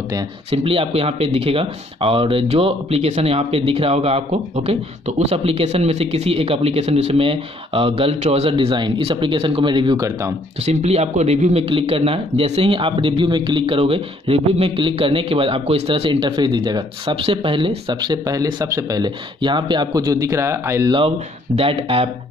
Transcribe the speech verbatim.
होते हैं, सिंपली आपको यहाँ पे दिखेगा। और जो एप्लीकेशन यहाँ पे दिख रहा होगा आपको, ओके, तो उस एप्लीकेशन में से किसी एक एप्लीकेशन जिसमें गर्ल ट्राउजर डिज़ाइन, इस एप्लीकेशन को मैं रिव्यू करता हूँ। तो सिंपली आपको रिव्यू में क्लिक करना है। जैसे ही आप रिव्यू में क्लिक करोगे, रिव्यू में क्लिक करने के बाद आपको इस तरह से इंटरफेस दिख जाएगा। सबसे पहले सबसे पहले सबसे पहले यहाँ पे आपको जो दिख रहा है, आई लव दैट ऐप